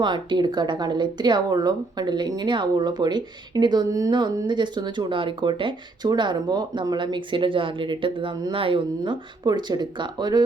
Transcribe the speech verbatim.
വാട്ടിയെടുക്കുക കേട്ടോ. കണ്ടില്ല ഇത്തിരി ആവുള്ളൂ, കണ്ടില്ല ഇങ്ങനെ ആവുള്ളൂ പൊടി. ഇനി ഇതൊന്ന് ഒന്ന് ജസ്റ്റ് ഒന്ന് ചൂടാറിക്കോട്ടെ. ചൂടാറുമ്പോൾ നമ്മളെ മിക്സിയുടെ ജാറിലിട്ടിട്ട് ഇത് നന്നായി ഒന്ന് പൊടിച്ചെടുക്കുക. ഒരു